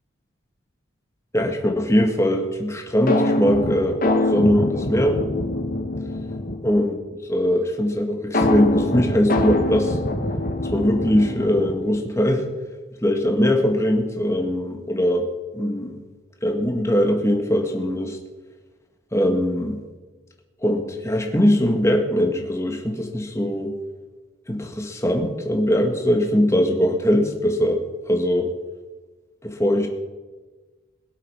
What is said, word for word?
Ja, ich bin auf jeden Fall Typ Strand. Ich mag äh, Sonne und das Meer. Und äh, ich finde es einfach extrem, also für mich heißt Urlaub das, dass man wirklich äh, einen großen Teil vielleicht am Meer verbringt ähm, oder hm, ja, einen guten Teil auf jeden Fall zumindest. Ähm, und ja, ich bin nicht so ein Bergmensch, also ich finde das nicht so interessant, an Bergen zu sein. Ich finde da sogar Hotels besser. Also bevor ich